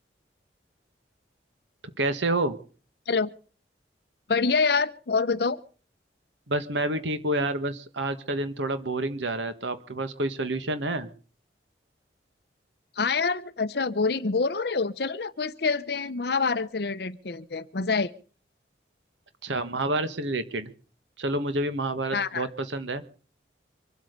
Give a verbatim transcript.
तो कैसे हो? हेलो। बढ़िया यार। और बताओ। बस मैं भी ठीक हूँ यार। बस आज का दिन थोड़ा बोरिंग जा रहा है, तो आपके पास कोई सोल्यूशन है? हाँ यार, अच्छा बोरिंग बोर हो रहे हो, चलो ना क्विज खेलते हैं, महाभारत से रिलेटेड खेलते हैं, मजा आएगी। अच्छा, महाभारत से रिलेटेड। चलो, मुझे भी हाँ महाभारत हाँ। बहुत पसंद है।